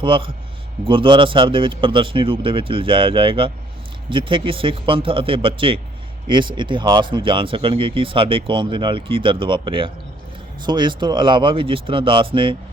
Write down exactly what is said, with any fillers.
ਵੱਖ ਗੁਰਦੁਆਰਾ ਸਾਹਿਬ ਦੇ ਵਿੱਚ ਪ੍ਰਦਰਸ਼ਨੀ ਰੂਪ ਦੇ ਵਿੱਚ ਲਿਜਾਇਆ ਜਾਏਗਾ, ਜਿੱਥੇ ਕਿ ਸਿੱਖ ਪੰਥ ਅਤੇ ਬੱਚੇ ਇਸ ਇਤਿਹਾਸ ਨੂੰ ਜਾਣ ਸਕਣਗੇ ਕਿ ਸਾਡੇ ਕੌਮ ਦੇ ਨਾਲ ਕੀ ਦਰਦ ਵਾਪਰਿਆ। ਸੋ ਇਸ ਤੋਂ ਇਲਾਵਾ ਵੀ ਜਿਸ ਤਰ੍ਹਾਂ ਦਾਸ ਨੇ